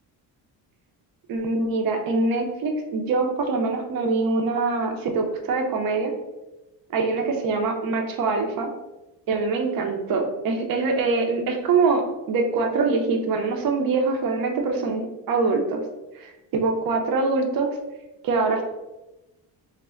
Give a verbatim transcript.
Mm, Mira, en Netflix yo por lo menos me vi una, si te gusta de comedia, hay una que se llama Macho Alfa y a mí me encantó. Es, es, eh, es como de cuatro viejitos, bueno, no son viejos realmente, pero son adultos. Tipo cuatro adultos que ahora